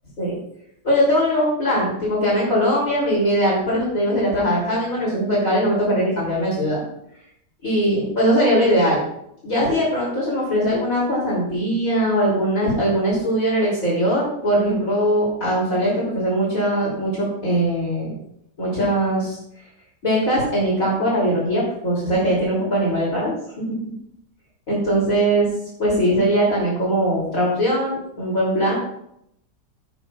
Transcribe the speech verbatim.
Sí. Pues yo tengo un plan, tipo quedarme en Colombia, mi, mi ideal, por eso te digo, sería trabajar acá mismo en el centro de Cali, no me tocaría ni cambiarme de ciudad. Y pues eso sería lo ideal. Ya si de pronto se me ofrece alguna pasantía o alguna, algún estudio en el exterior, por ejemplo, a Australia creo que ofrece mucha, mucho, eh, muchas becas en mi campo de la biología, pues o sea que ya tiene un poco de animales raros. Entonces, pues sí, sería también como otra opción, un buen plan.